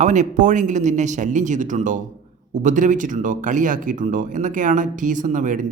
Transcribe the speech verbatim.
അവൻ എപ്പോഴെങ്കിലും നിന്നെ ശല്യം ചെയ്തിട്ടുണ്ടോ, ഉപദ്രവിച്ചിട്ടുണ്ടോ, കളിയാക്കിയിട്ടുണ്ടോ എന്നൊക്കെയാണ് ടീസ് എന്ന വേർഡിൻ്റെ